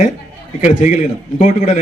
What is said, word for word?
ఇక్కడ చేయగలిగినాం. ఇంకోటి కూడా